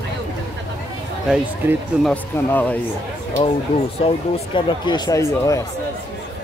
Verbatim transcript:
é inscrito no nosso canal aí, ó. Ó o doce, ó o doce quebra-queixo aí, ó. É.